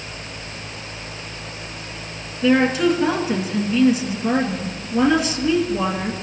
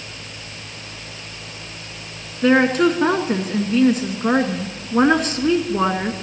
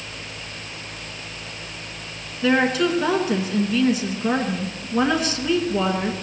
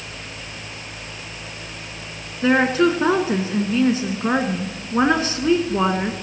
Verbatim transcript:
There are two fountains in Venus's garden, one of sweet water